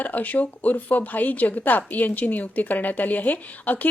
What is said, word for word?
अशोक उर्फ भाई जगताप यांची नियुक्ती करण्यात आली आहे। अखिल